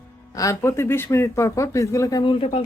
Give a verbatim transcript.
আর প্রতি বিশ মিনিট পর পর পিসগুলোকে আমি উল্টে পাল্টে